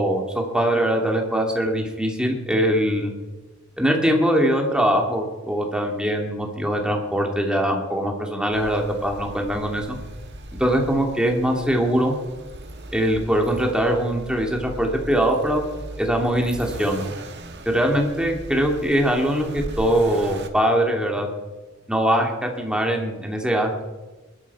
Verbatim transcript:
o sos padre, ¿verdad? Tal vez pueda ser difícil el tener tiempo debido al trabajo o también motivos de transporte ya un poco más personales, ¿verdad? Capaz no cuentan con eso. Entonces como que es más seguro el poder contratar un servicio de transporte privado para esa movilización. Que realmente creo que es algo en lo que todo padre, ¿verdad? No va a escatimar en, en ese gasto.